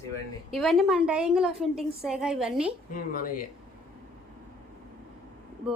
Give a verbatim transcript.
ఇవన్నీ ఇవన్నీ మన డైయింగ్ లో ఫింటింగ్స్ ఏగా ఇవన్నీ మనయే